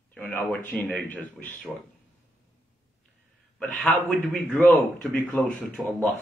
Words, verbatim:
During our teenagers, we struggle. But how would we grow to be closer to Allah